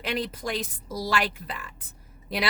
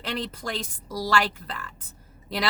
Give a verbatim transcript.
any place like that, you know?